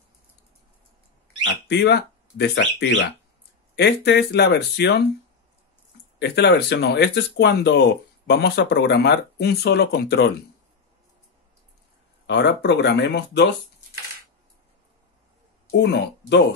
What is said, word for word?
Activa, desactiva. Esta es la versión, esta es la versión no, este es cuando vamos a programar un solo control. Ahora programemos dos. uno, dos.